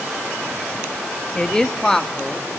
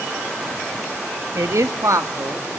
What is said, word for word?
It is possible